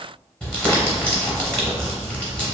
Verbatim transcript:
(no speech)